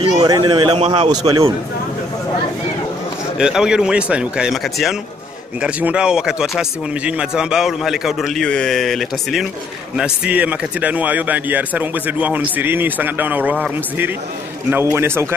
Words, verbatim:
Iyo rende na mela mwa usiko leo. Abangero mwenisa ni ukae makatiano. Ngarji hundao wakati watasi hunu mjini mazambao mahali kaudoro liyo letasilinu na si makatida nuwa ayo bandi ya risari mbweze duwa hunu msirini sanga dawa na uroha haru msihiri na uonesa